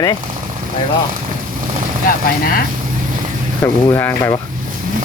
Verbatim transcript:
ไหนไปบ่กล้าไปนะขับกูทางไปบ่